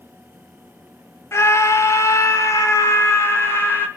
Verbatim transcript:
(no speech)